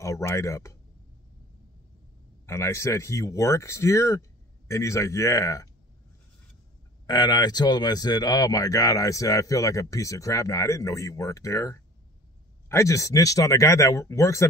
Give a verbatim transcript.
a write-up. And I said, he works here? And he's like, yeah. And I told him, I said, oh my God, I said, I feel like a piece of crap now. I didn't know he worked there. I just snitched on a guy that works at